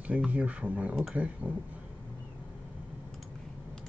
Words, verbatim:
thing here for my, okay. Well,